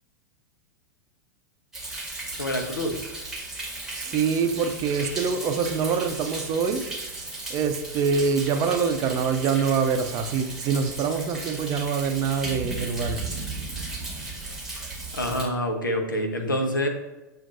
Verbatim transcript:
¿No era cruz? Sí, porque es que, lo, o sea, si no lo rentamos hoy, este, ya para lo del carnaval ya no va a haber, o sea, si, si nos esperamos más tiempo ya no va a haber nada de, de lugares. Ah, ok, ok. Entonces,